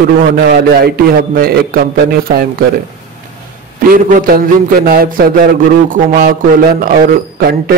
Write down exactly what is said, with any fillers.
शुरू होने वाले आई टी हब में एक कंपनी कायम करें। पीर को तंजीम के नायब सदर गुरु कुमा कोलन और कंटेंट